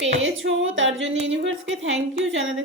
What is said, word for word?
পেয়েছো, তার জন্য ইউনিভার্সকে থ্যাংক ইউ জানাতে